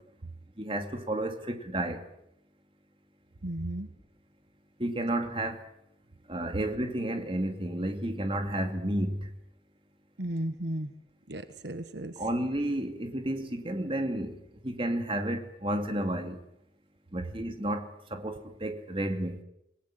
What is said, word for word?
He has to follow a strict diet. Mm-hmm. He cannot have uh, everything and anything. Like he cannot have meat. Mm-hmm. Yes, yes, yes. Only if it is chicken, then he can have it once in a while. But he is not supposed to take red meat.